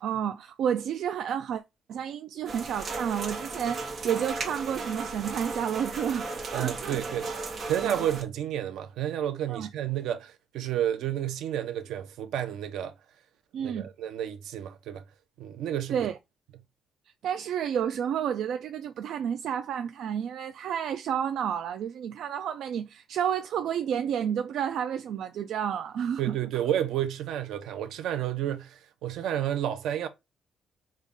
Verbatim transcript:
哦，我其实很好像英剧很少看了，我之前也就看过什么《神探夏洛克》。嗯，对对，神探夏洛克是很经典的嘛。神探夏洛克，你是嗯看那个就是就是那个新的那个卷福办的那个那嗯，个那那一季嘛，对吧？嗯，那个是比较对。但是有时候我觉得这个就不太能下饭看，因为太烧脑了。就是你看到后面，你稍微错过一点点，你都不知道他为什么就这样了。对对对，我也不会吃饭的时候看，我吃饭的时候就是我吃饭的时候老三样。